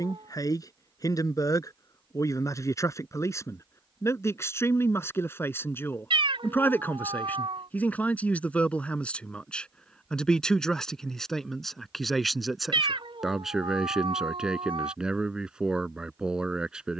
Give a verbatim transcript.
Haig, Hindenburg, or even that of your traffic policeman. Note the extremely muscular face and jaw. In private conversation, he's inclined to use the verbal hammers too much, and to be too drastic in his statements, accusations, et cetera. Observations are taken as never before by Polar Expedition.